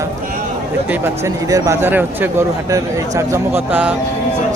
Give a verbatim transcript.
দেখতেই পাচ্ছেন ঈদের বাজারে হচ্ছে গরু হাটের এই চাকজমকতা